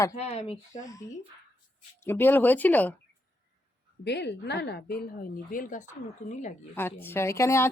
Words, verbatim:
হ্যাঁ মিক্সচার দিই। বেল হয়েছিল? বেল না না বেল হয়নি, বেল গাছটা নতুনই লাগিয়েছি। আচ্ছা, এখানে